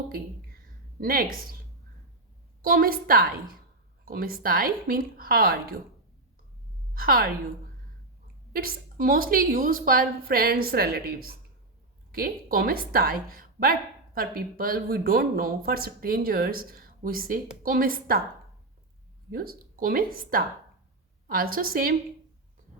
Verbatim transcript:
Ok. Next. Come stai? Come stai mean how are you? How are you? It's mostly used for friends, relatives. Okay. Come stai. But for people we don't know, for strangers, we say come sta. Use come sta. Also same.